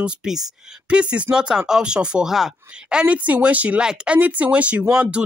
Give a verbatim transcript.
lose peace. Peace is not an option for her. Anything when she like, anything when she won't do